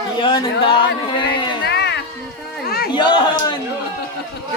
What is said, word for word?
Yun, ang dami. Yun!